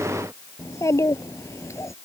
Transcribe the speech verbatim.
Aduh.